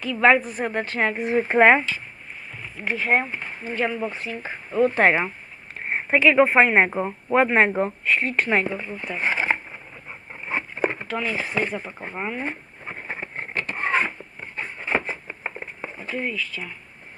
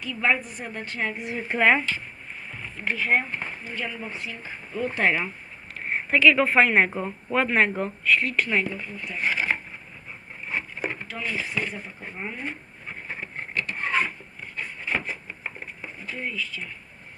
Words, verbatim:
I bardzo serdecznie jak zwykle. Dzisiaj będzie unboxing routera. Takiego fajnego, ładnego, ślicznego routera. To on jest tutaj zapakowany. Oczywiście.